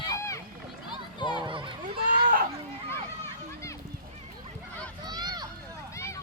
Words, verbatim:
와.